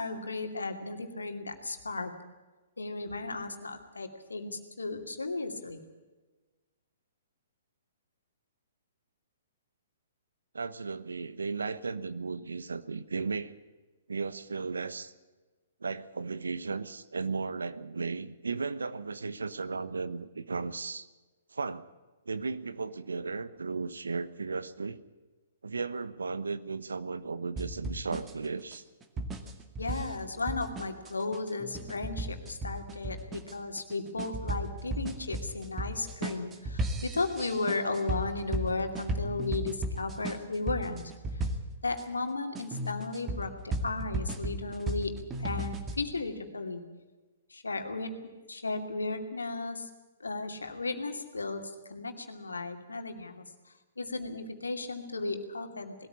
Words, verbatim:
are great at delivering that spark. They remind us not to take things too seriously. Absolutely. They lighten the mood instantly. They make meals feel less like obligations and more like play. Even the conversations around them becomes fun. They bring people together through shared curiosity. Have you ever bonded with someone over just a short dish? Yes, one of my closest friendships started because we both like dipping chips in ice cream. We thought we were alone in the world until we discovered we weren't. That moment instantly broke the ice, literally and figuratively. Shared, weird, shared weirdness, uh, shared weirdness builds connection like nothing else. It's an invitation to be authentic.